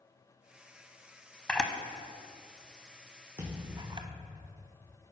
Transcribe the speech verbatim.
(no speech)